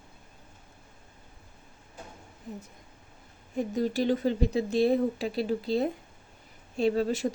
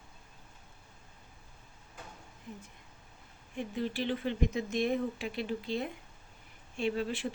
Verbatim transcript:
এই যে এই দুইটি লুপের ভিতর দিয়ে হুকটাকে ঢুকিয়ে এইভাবে